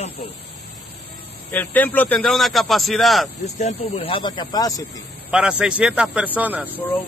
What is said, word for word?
El templo tendrá una capacidad para seiscientas personas.